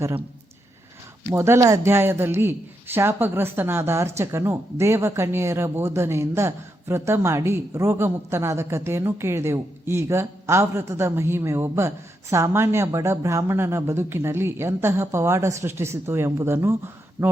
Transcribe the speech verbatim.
ಕರಂ. ಮೊದಲ ಅಧ್ಯಾಯದಲ್ಲಿ ಶಾಪಗ್ರಸ್ತನಾದ ಅರ್ಚಕನು ದೇವಕನ್ಯೆಯರ ಬೋಧನೆಯಿಂದ ವ್ರತ ಮಾಡಿ ರೋಗಮುಕ್ತನಾದ ಕಥೆಯನ್ನು ಕೇಳಿದೆವು. ಈಗ ಆ ವ್ರತದ ಮಹಿಮೆ ಒಬ್ಬ ಸಾಮಾನ್ಯ ಬಡ ಬ್ರಾಹ್ಮಣನ ಬದುಕಿನಲ್ಲಿ ಎಂತಹ ಪವಾಡ ಸೃಷ್ಟಿಸಿತು ಎಂಬುದನ್ನು